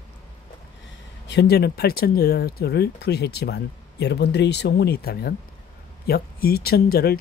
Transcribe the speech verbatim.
현재는 팔천 자를 풀이했지만 여러분들의 소문이 있다면 약 이천 자를